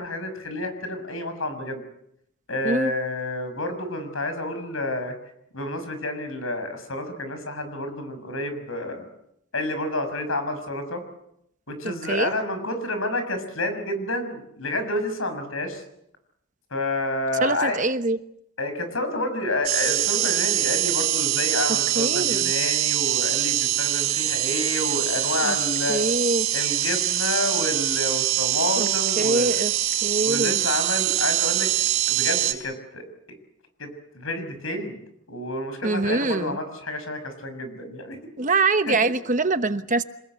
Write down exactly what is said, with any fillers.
حاجة تخلّيني أحترم أي مطعم بجد. إمم. آآ برضه كنت عايز أقول آه، بمناسبة يعني ال السلطة، كان لسه حد برضه من قريب آه، قال لي برضه على طريقة عمل سلطة which is أوكي. أنا من كتر ما أنا كسلان جدًا لغاية دلوقتي لسه ما عملتهاش. ف سلطة عا إيه دي؟ آآ كانت سلطة برضه آآ سلطة يوناني، قال لي برضه إزاي أعمل السلطة أوكي. اليوناني، وقال لي بتستخدم فيها إيه، وأنواع ال أوكي. الجبنة وال والطماطم و أوكي. وإزاي أوكي. بتتعمل. عايز أقول لِك بجد كانت كانت very detailed، والمشكلة إن أنا في الآخر برضه ما اهم. عملتش حاجة عشان أنا كسلان جدًا يعني. لا عادي، عادي كلنا بنكسل.